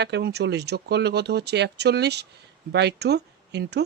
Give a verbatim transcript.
এক এবং চল্লিশ যোগ করলে কত হচ্ছে একচল্লিশ বাই টু ইন্টু